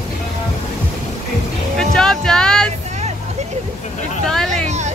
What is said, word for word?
Good job, Jazz. You're styling.